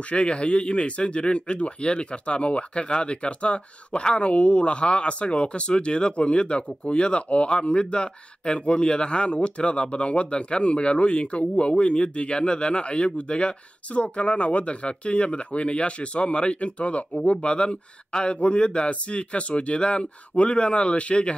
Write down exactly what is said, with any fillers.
sheegahayay inaysan jirin cid waxyeeli karta ama wax ka qaadi karta waxaana uu lahaa asaga oo ka soo jeeda qoomiyadda Kukuyada oo ah midda aan qoomiyad ahaan ugu tirada badan wadankan magaalooyinka ugu waaweyn iyo deegaanadana ayagu daga sidoo kalena wadanka Kenya madaxweynayaashii soo maray intooda ugu badan ay qoomiyadaasi ka soo jeedaan walibana la sheegay